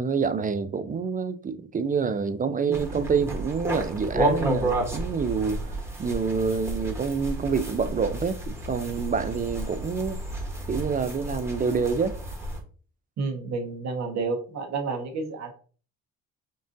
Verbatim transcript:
Ờ, Dạo này cũng kiểu, kiểu như là công y công ty cũng là dự án nên là cũng nhiều nhiều nhiều công công việc cũng bận rộn thế. Còn bạn thì cũng kiểu như là đi làm đều đều chứ. Ừm, mình đang làm đều. Bạn đang làm những cái dự án